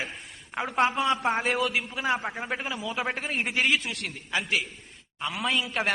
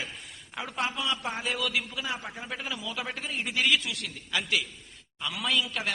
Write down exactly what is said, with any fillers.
ఆవిడ పాపం ఆ పాలేవో దింపుకుని ఆ పక్కన పెట్టుకుని మూత పెట్టుకుని ఇటు తిరిగి చూసింది. అంతే. అమ్మ ఇంకా